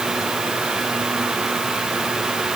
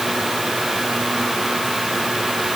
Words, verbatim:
(no speech)